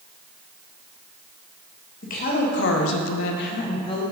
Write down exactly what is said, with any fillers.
The cattle cars into Manhattan